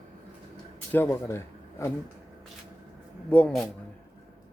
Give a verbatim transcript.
Siapa kada? Am buang mau.